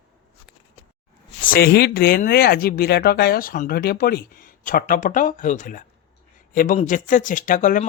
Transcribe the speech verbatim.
ସେହି ଡ୍ରେନ୍ରେ ଆଜି ବିରାଟକାୟ ଷଣ୍ଢଟିଏ ପଡ଼ି ଛଟପଟ ହେଉଥିଲା ଏବଂ ଯେତେ ଚେଷ୍ଟା କଲେ